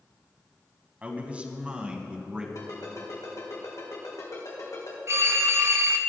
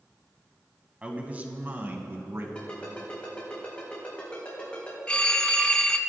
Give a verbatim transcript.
Only because his mind would rip.